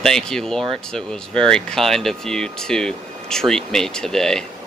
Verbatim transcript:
Thank you, Lawrence. It was very kind of you to treat me today.